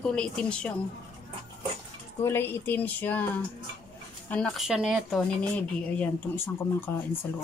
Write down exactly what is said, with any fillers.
Kulay itim siya. Oh. Kulay itim siya. Anak siya neto ni Negi. Ayan, itong isang kumakain sa loob.